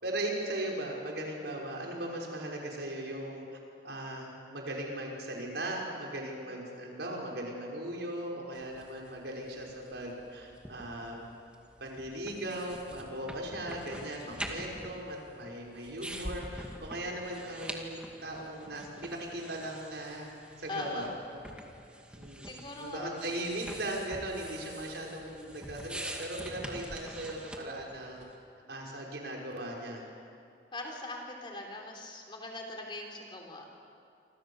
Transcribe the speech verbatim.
Pero yung sa'yo ba, 'pag halimbawa, ano ba mas mahalaga sa'yo yung, ah, magaling magsalita o magaling mag halimbawa, magaling manuyok o kaya naman magaling siya sa pag, ah, panliligaw, maboka siya, ganyan, makuwento, mat may may humor o kaya naman, ah, yung taong nas pinakikita lang na sa gawa? Oo. Hmm, yung Siguro baka tahimik lang gano'n, hindi siya masyadong nagsasalita pero pinapakita niya sa'yo sa paraan ng, ah, sa ginagawa niya. para sa akin talaga mas maganda talaga yung sa gawa.